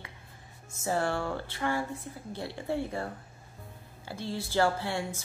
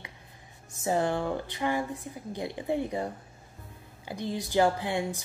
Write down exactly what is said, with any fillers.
So try, let's see if I can get it. There you go. I do use gel pens